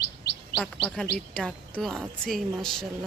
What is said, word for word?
পাখপাখালির ডাক তো আছেই মাশাআল্লাহ।